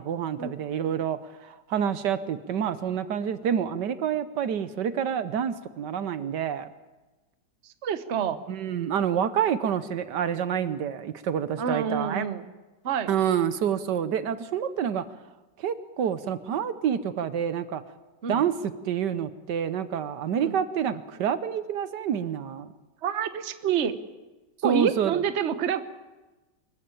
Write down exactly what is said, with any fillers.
ご飯食べていろいろ話し合っていって、まあそんな感じです。でもアメリカはやっぱりそれからダンスとかならないんで、そうですか。うん、あの若い子のしれあれじゃないんで、行くところ私大体。はい。うん、そうそう。で、私思ったのが、結構そのパーティーとかでなんかダンスっていうのって、なんかアメリカってなんかクラブに行きませんみんな。ああ、確かに。そう、家飲んでてもクラブ